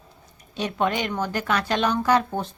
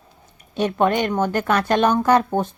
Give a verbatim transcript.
এরপরে এর মধ্যে কাঁচা লঙ্কা আর পোস্ত